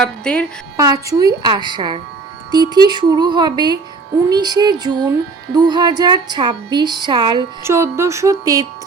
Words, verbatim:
খ্রিস্টাব্দের পাঁচই আষাঢ়। তিথি শুরু হবে উনিশে জুন দু হাজার ছাব্বিশ সাল চোদ্দোশো তেত্রিশ